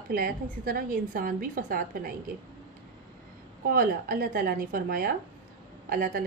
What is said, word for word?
खिलाया था, इसी तरह ये इंसान भी फसाद फैलाएंगे। कौला, अल्लाह ताला ने फरमाया, अल्लाह ताला